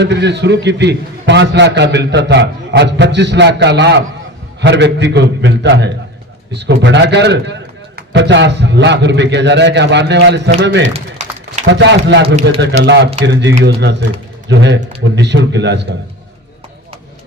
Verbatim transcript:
से शुरू की थी, पांच लाख का मिलता था, आज पच्चीस लाख का लाभ हर व्यक्ति को मिलता है। इसको बढ़ाकर पचास लाख रुपए किया जा रहा है कि अब आने वाले समय में पचास लाख रुपए तक का लाभ चिरंजीवी योजना से जो है वो निःशुल्क इलाज का